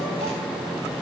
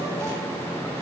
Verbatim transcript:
(no speech)